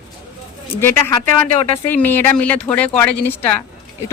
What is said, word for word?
যেটা হাতে বাঁধে ওটা সেই মেয়েরা মিলে ধরে করে জিনিসটা।